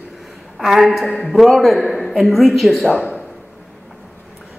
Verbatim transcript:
and broaden, enrich yourself.